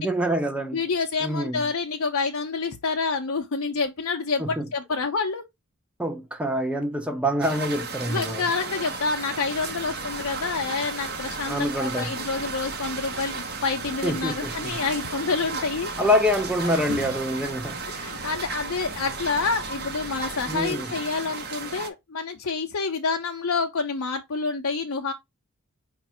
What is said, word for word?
నిజంగానే గదండీ. వీడియోస్ హ్మ్. ఏమంటారు, "ఒరేయ్! నీకొక ఐదు వందలు ఇస్తారా? నువ్వు నేను చెప్పినట్టు చెప్పంటే" చెప్పరా వాళ్ళు? ఒక్క ఎంత స బంగారంగా చెప్తారండి బాబు. బంగారంగా చెప్తా. నాకు ఐదు వందలు వస్తుంది గదా! ఏ నాకు ప్రశాంతంగా ఒక అనుకుంటా. ఐదు రోజులు రోజుకి వంద రూపాయలు పై తిండి తిన్నా గానీ ఐదు వందలు ఉంటాయి. అలాగే అనుకుంటున్నారండి అసలు నిజంగా. అంటే అదే అట్లా ఇప్పుడు మన సహాయం హ్మ్. చేయాలనుకుంటే, మనం చేసే విధానంలో కొన్ని మార్పులుంటాయి. నువ్వు హ